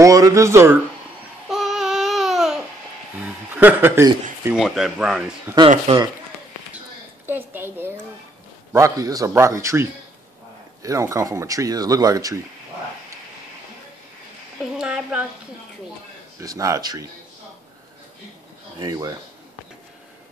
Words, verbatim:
For the dessert. He want that brownies. Yes, they do. Broccoli, it's a broccoli tree. It don't come from a tree. It just look like a tree. It's not a broccoli tree. It's not a tree. Anyway.